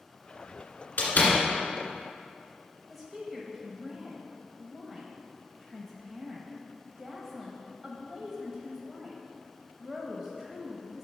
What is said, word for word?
His figure became red, white, transparent, dazzling, ablaze into his light. Rose, true,